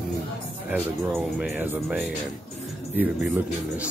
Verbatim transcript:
as a grown man, as a man, even be looking in this